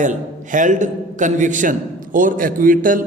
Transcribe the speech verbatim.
held conviction or acquittal